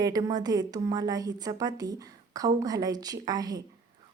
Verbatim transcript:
प्लेटमध्ये तुम्हाला ही चपाती खाऊ घालायची आहे.